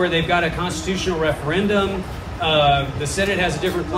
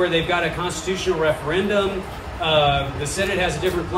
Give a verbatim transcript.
They've got a constitutional referendum. Uh, the Senate has a different